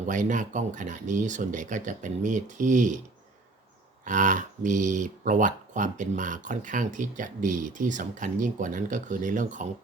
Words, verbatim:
ไว้หน้ากล้องขณะนี้ส่วนใหญ่ก็จะเป็นมีดที่มีประวัติความเป็นมาค่อนข้างที่จะดีที่สำคัญยิ่งกว่านั้นก็คือในเรื่องของ